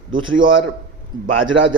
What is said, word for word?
दूसरी ओर बाजरा